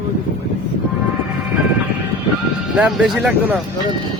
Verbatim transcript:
না বেশি লাগতো না ধরেন